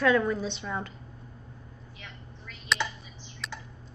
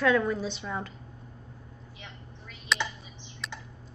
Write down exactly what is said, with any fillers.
Try to win this round.